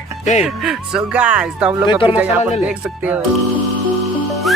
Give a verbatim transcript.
So guys तो हम लोग यहाँ पर देख सकते हो।